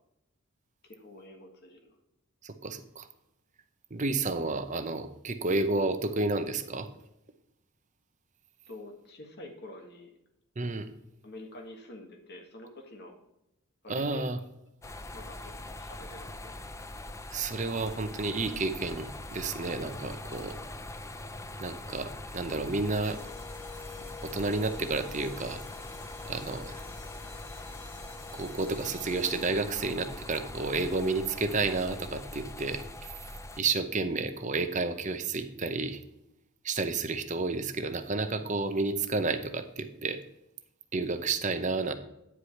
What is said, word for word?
基本英語通じる。そっかそっか。ルイさんはあの結構英語はお得意なんですか？と小さい頃にうん。アメリカに住んでて、その時のああれであ、なんか喋れるかな。それは本当にいい経験ですね。なんかこう、なんかなんだろう、みんな大人になってからっていうか、あの高校とか卒業して大学生になってからこう英語を身につけたいなとかって言って一生懸命こう英会話教室行ったりしたりする人多いですけど、なかなかこう身につかないとかって言って留学したいななん